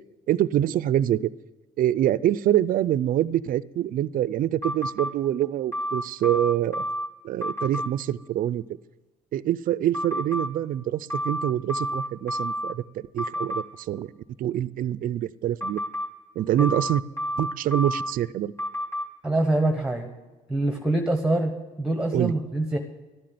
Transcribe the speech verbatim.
انتوا بتدرسوا حاجات زي كده. إيه يعني ايه الفرق بقى بين المواد بتاعتكم اللي انت يعني انت بتدرس برضو لغه وبتدرس آه، آه، تاريخ مصر الفرعوني وكده. ايه إيه الفرق ايه الفرق بينك بقى من دراستك انت ودراسه واحد مثلا في اداب تاريخ او اداب اثار؟ يعني انتوا ايه إيه إيه اللي بيختلف عنكم؟ انت قال لي انت اصلا ممكن تشتغل مرشد سياحي برضه. انا افهمك حاجه. اللي في كليه اثار دول قول اصلا لي. مخرجين سياحه.